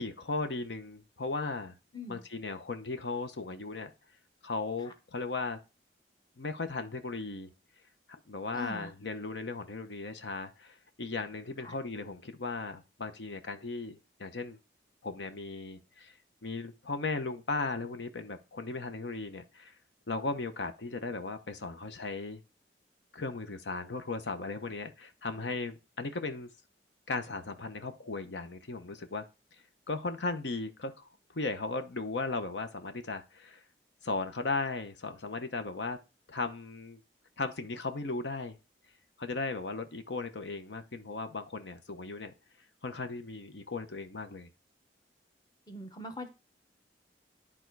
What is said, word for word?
อีกข้อดีหนึ่ง เพราะว่าบางอืม ทีเนี่ยคนที่เขาสูงอายุเนี่ย เขา ค่ะ เขาเรียกว่า ไม่ค่อยทันเทคโนโลยี ห แบบว่าอา เรียนรู้ในเรื่องของเทคโนโลยีได้ช้า อีกอย่างหนึ่งที่เป็คน่ข้อะ ดีเลยผมคิดว่า บางทีเนี่ยการที่ อย่างเช่น ผมเนี่ยมี มีพ่อแม่ ลุง ป้า อะไรพวกนี้เป็นแบบคนที่ไม่ทันเทคโนโลยีเนี่ย เราก็มีโอกาสที่จะได้แบบว่าไปสอนเขาใช้เครื่องมือสื่อสาร พวกโทรศัพท์ อะไรพวกเนี้ย ทำให้ อันนี้ก็เป็น ส การสานสัมพันธ์ในครอบครัวอีกอย่างหนึ่งที่ผมรู้สึกว่า ก็ค่อนข้างดี ก็ ค ผู้ใหญ่เขาก็ดูว่าเราแบบว่าสามารถที่จะสอนเขาได้ สอน สามารถที่จะแบบว่าทำ ทำสิ่งที่เขาไม่รู้ได้ เขาจะได้แบบว่าลดอีโกในตัวเองมากขึ้น เพราะว่าบางคนเนี่ยสูงอายุเนี่ยค่อนข้างที่มีอีโกในตัวเองมากเลย จริง เขาไม่ค่อย